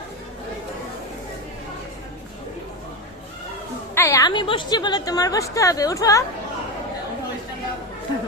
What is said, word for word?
আমি বসছি বলে তোমার বসতে হবে, উঠো।